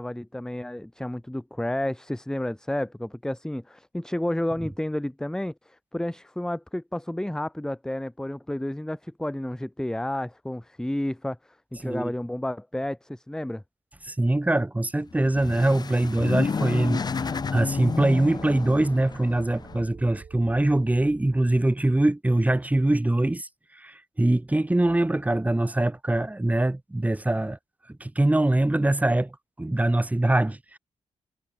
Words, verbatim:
ali também eh, tinha muito do Crash. Você se lembra dessa época? Porque assim, a gente chegou a jogar o Nintendo ali também, porém acho que foi uma época que passou bem rápido até, né? Porém o Play dois ainda ficou ali no G T A, ficou um FIFA, a gente jogava Sim, ali um Bomba Pet, você se lembra? sim, cara, com certeza, né? O Play dois acho que foi, assim, Play um e Play dois, né? Foi nas épocas que eu, que eu mais joguei. Inclusive, eu tive, eu já tive os dois. E quem é que não lembra, cara, da nossa época, né? Dessa, que quem não lembra dessa época da nossa idade?